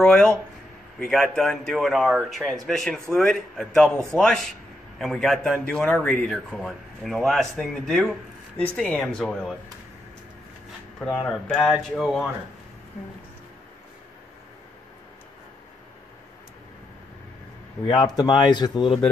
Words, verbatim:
oil. We got done doing our transmission fluid, a double flush, and we got done doing our radiator coolant. And the last thing to do is to AMSOIL it. Put on our badge O honor. We optimize with a little bit